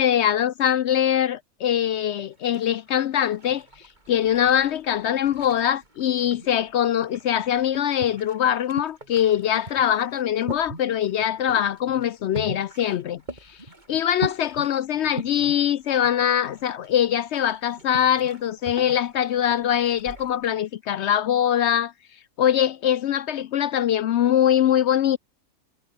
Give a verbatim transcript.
de Adam Sandler, eh, él es cantante, tiene una banda y cantan en bodas y se, cono- y se hace amigo de Drew Barrymore, que ella trabaja también en bodas, pero ella trabaja como mesonera siempre. Y bueno, se conocen allí, se van a, o sea, ella se va a casar y entonces él la está ayudando a ella como a planificar la boda. Oye, es una película también muy, muy bonita.